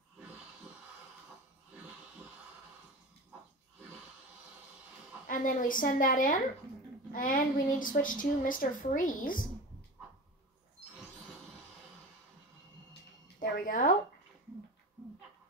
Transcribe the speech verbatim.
And then we send that in, and we need to switch to Mister Freeze. There we go.